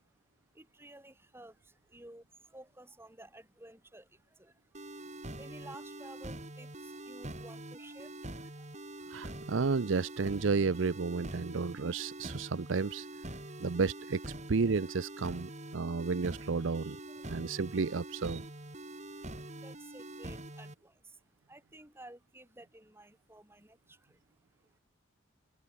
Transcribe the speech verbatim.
It really helps you focus on the adventure itself. Any last travel tips you would want to share? Uh, just enjoy every moment and don't rush. So sometimes the best experiences come uh, when you slow down and simply observe. That's a great advice. I think I'll keep that in mind for my next trip.